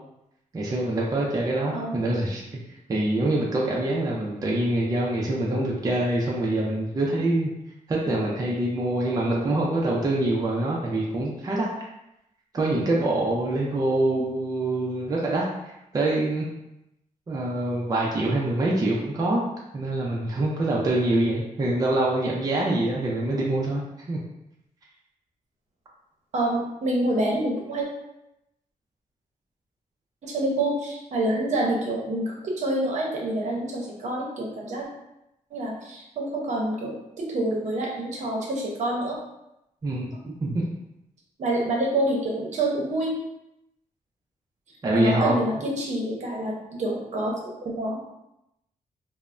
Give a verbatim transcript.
Ngày xưa mình đâu có chơi cái đó, mình đâu thì giống như mình có cảm giác là mình tự nhiên là do ngày xưa mình không được chơi, xong bây giờ mình cứ thấy thích là mình hay đi mua, nhưng mà mình cũng không có đầu tư nhiều vào nó tại vì cũng khá đắt. Có những cái bộ Lego rất là đắt, tới ờ, vài triệu hay mười mấy triệu cũng có, cho nên là mình không có đầu tư nhiều vậy. Ừ, lâu lâu giảm giá gì đó thì mình mới đi mua thôi. Ờ, mình hồi bé thì mình cũng hay chơi Lego, và lớn dần dần thì kiểu mình không thích chơi nữa ấy, tại vì đấy là những trò trẻ con ấy, kiểu cảm giác như là không không còn kiểu thích thú đối với lại những trò chơi trẻ con nữa. Ừ. Mà mà Lego thì kiểu cũng chơi cũng vui, Tại mà vì nó cần họ, mình là kiên trì với cả là kiểu có sự của nó.